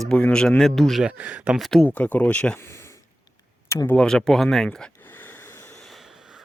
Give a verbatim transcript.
бо він вже не дуже, там втулка, коротше, була вже поганенька.